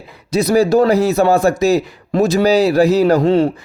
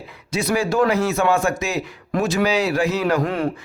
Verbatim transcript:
जिसमें दो नहीं समा सकते, मुझ में रही न हूँ।